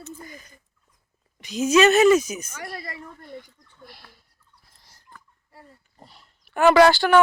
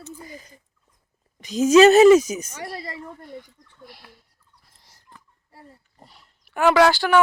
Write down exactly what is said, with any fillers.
ভিজিয়ে ফেলেছিস? ব্রাশটা না